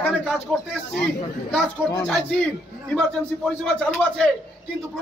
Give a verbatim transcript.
এখানে কাজ করতে এসেছি, কাজ করতে চাইছি, ইমার্জেন্সি পরিষেবা চালু আছে কিন্তু